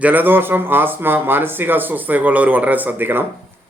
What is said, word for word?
ജലദോഷം, ആസ്മ, മാനസിക അസ്വസ്ഥതയുള്ളവർ വളരെ ശ്രദ്ധിക്കണം.